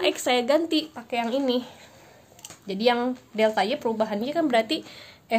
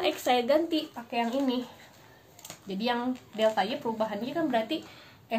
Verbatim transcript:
X saya ganti pakai yang ini. Jadi yang delta Y perubahannya kan berarti